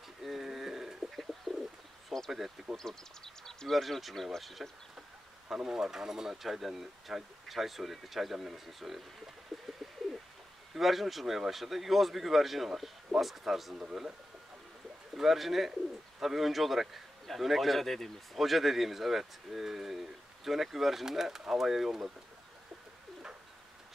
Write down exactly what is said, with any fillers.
e, sohbet ettik, oturduk. Güvercin uçurmaya başlayacak. Hanımı vardı, hanımına çay, demli, çay, çay söyledi, çay demlemesini söyledi. Güvercin uçurmaya başladı. Yoz bir güvercini var, baskı tarzında böyle. Güvercini tabii önce olarak yani dönekle, hoca dediğimiz. Hoca dediğimiz evet. E, dönek güvercinle havaya yolladı.